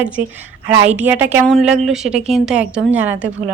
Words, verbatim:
লাগছে আর আইডিয়াটা কেমন লাগলো সেটা কিন্তু একদম জানাতে ভুলো